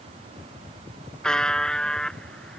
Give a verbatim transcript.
(no speech)